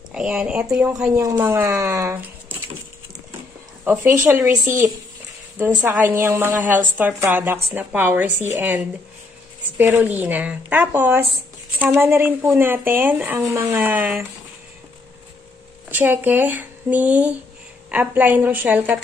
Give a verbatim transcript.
Ayan, ito yung kanyang mga official receipt dun sa kanyang mga health store products na Power C and Spirulina. Tapos, sama na rin po natin ang mga cheque ni Upline Rochelle